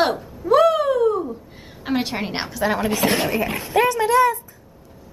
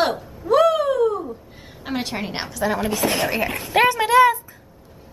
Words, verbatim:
Oh, woo! I'm gonna turn you now because I don't want to be sitting over here. There's my desk.